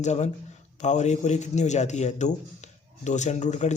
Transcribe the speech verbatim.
one power एक और एक कितनी हो जाती है दो, दो से अंडर रूट कट